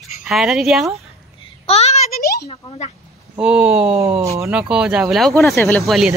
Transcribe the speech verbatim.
high এটা দি দিয়া আকৌ অ কাজনী নকওঁ যা অ নকওঁ যা বোলে আৰু কোন আছে এফালে পোৱালি